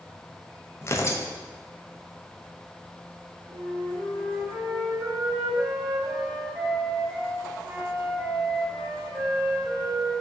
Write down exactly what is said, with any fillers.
(no speech)